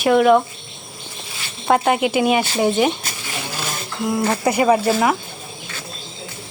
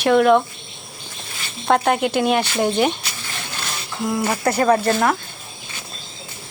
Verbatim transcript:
সৌরভ পাতা কেটে নিয়ে আসলে এই যে ভক্ত সেবার জন্য